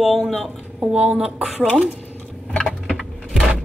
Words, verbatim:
walnut, a walnut crumb.